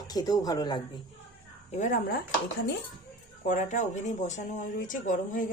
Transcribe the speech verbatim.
খেতেও ভালো লাগবে। এবার আমরা এখানে কড়াটা ওভেনে বসানো রয়েছে, গরম হয়ে